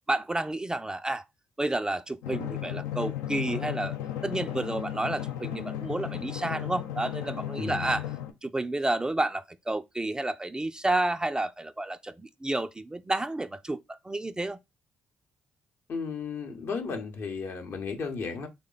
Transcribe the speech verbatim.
bạn có đang nghĩ rằng là, à, bây giờ là chụp hình thì phải là cầu kỳ hay là tất nhiên vừa rồi bạn nói là chụp hình thì bạn cũng muốn là phải đi xa, đúng không? Đó, nên là bạn có nghĩ là, Ừm. à, chụp hình bây giờ đối với bạn là phải cầu kỳ hay là phải đi xa, hay là phải là, gọi là, chuẩn bị nhiều thì mới đáng để mà chụp, bạn có nghĩ như thế không? Ừm, với mình thì, à, mình nghĩ đơn giản lắm.